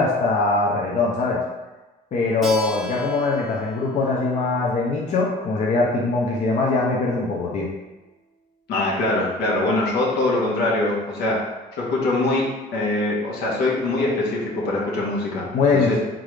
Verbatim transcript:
hasta reggaetón, ¿sabes? Pero ya como me metas en grupos así más de nicho, como sería Arctic Monkeys y demás, ya me pierdo un poco, tío. Ah, claro, claro. Bueno, yo todo lo contrario. O sea, yo escucho muy, eh, o sea, soy muy específico para escuchar música. Muy de Entonces, nicho.